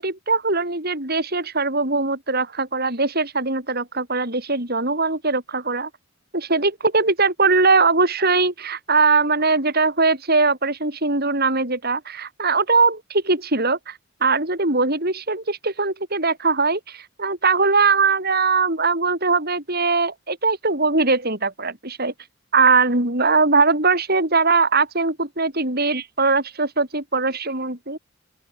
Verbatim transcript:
টিপটা হলো নিজের দেশের সার্বভৌমত্ব রক্ষা করা, দেশের স্বাধীনতা রক্ষা করা, দেশের জনগণকে রক্ষা করা। তো সেদিক থেকে বিচার করলে অবশ্যই আহ মানে যেটা হয়েছে অপারেশন সিন্দুর নামে যেটা, আহ, ওটা ঠিকই ছিল। আর যদি বহির্বিশ্বের দৃষ্টিকোণ থেকে দেখা হয়, আহ, তাহলে আমার আহ, আহ, বলতে হবে যে এটা একটু গভীরে চিন্তা করার বিষয়। আর আহ, ভারতবর্ষের যারা আছেন কূটনৈতিকবিদ, পররাষ্ট্র সচিব, পররাষ্ট্রমন্ত্রী,